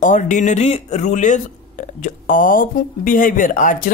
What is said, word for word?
ordinary rules of behaviour, आचरण